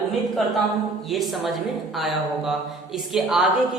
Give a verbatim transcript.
उम्मीद करता हूँ ये समझ में आया होगा। इसके आगे के